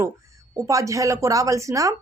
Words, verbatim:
ఉపాధ్యాయులకు రావాల్సిన